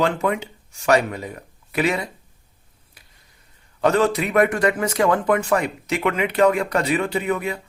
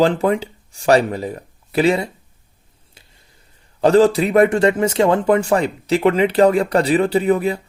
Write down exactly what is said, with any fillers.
One point five मिलेगा। Clear है? अब देखो three by two that means क्या वन पॉइंट फाइव, तो कोऑर्डिनेट क्या हो गया आपका जीरो थ्री हो गया।